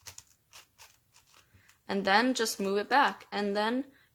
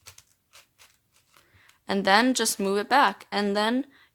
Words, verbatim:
and then just move it back, and then